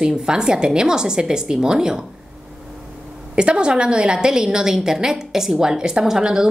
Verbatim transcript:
tu infancia. Tenemos ese testimonio. Estamos hablando de la tele y no de internet. Es igual, estamos hablando de un